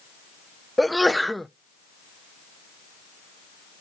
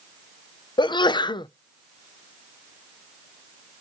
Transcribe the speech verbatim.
(no speech)